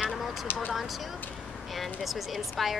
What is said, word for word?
animal to hold on to, and this was inspired